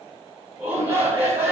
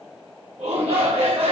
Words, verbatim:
(no speech)